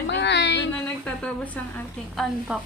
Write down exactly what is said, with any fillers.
Bye! Doon na nagtatapos ang ating unbox.